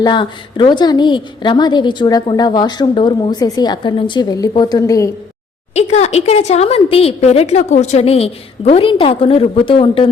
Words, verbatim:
అలా రోజాని రమాదేవి చూడకుండా washroom door మూసేసి అక్కడి నుంచి వెళ్ళిపోతుంది. ఇక ఇక్కడ చామంతి పెరట్లో కూర్చొని గోరింటాకును రుబ్బుతూ ఉంటుంది.